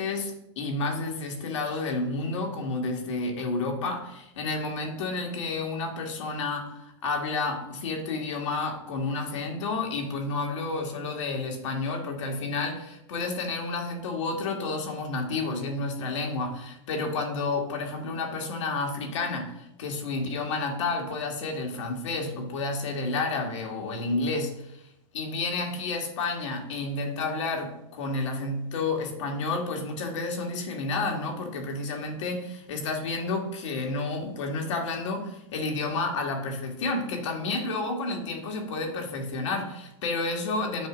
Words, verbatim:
y más desde este lado del mundo como desde Europa. En el momento en el que una persona habla cierto idioma con un acento, y pues no hablo solo del español, porque al final puedes tener un acento u otro, todos somos nativos y es nuestra lengua, pero cuando, por ejemplo, una persona africana, que su idioma natal pueda ser el francés o pueda ser el árabe o el inglés, y viene aquí a España e intenta hablar con el acento español, pues muchas veces son discriminadas, ¿no? Porque precisamente estás viendo que no, pues no está hablando el idioma a la perfección, que también luego con el tiempo se puede perfeccionar, pero eso de